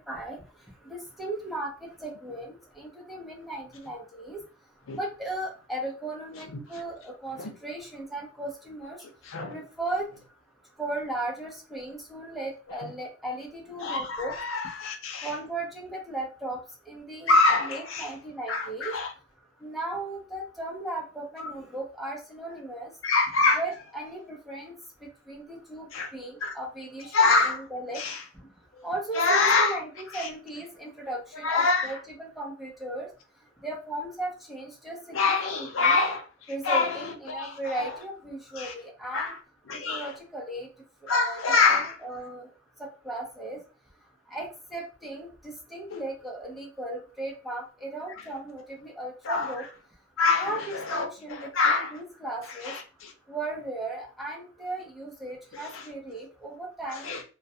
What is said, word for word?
by distinct market segments into the mid nineteen nineties, but uh, ergonomic uh, concentrations and customers preferred for larger screens soon led L E D to notebooks, converging with laptops in the late nineteen nineties. Now, the term laptop and notebook are synonymous, with any preference between the two being a variation in dialect. Also, since the nineteen seventies introduction of portable computers, their forms have changed significantly, resulting in a variety of visually and technologically dif- uh, different uh, subclasses, accepting distinct legal, legal trademark around term, notably ultrabook. How distinction between these classes were rare and their usage has varied over time